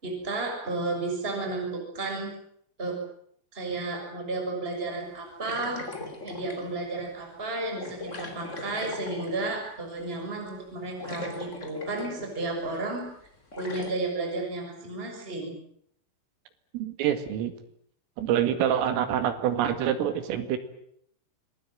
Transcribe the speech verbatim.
kita, eee, bisa menentukan, eee, kayak model pembelajaran apa, media pembelajaran apa yang bisa kita pakai sehingga, eee, nyaman untuk mereka gitu. Kan setiap orang punya gaya belajarnya masing-masing. Iya sih, apalagi kalau anak-anak remaja tuh S M P.